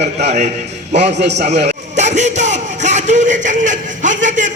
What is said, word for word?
करता है। बहुत से समय तभी तो खातून जन्नत हजरत